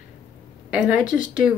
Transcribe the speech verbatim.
And I just do